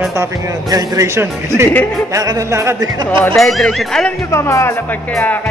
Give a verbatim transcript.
Ang topic nga, dehydration. Lakad ng lakad eh. Oo, dehydration. Alam nyo ba mga kalapag, kaya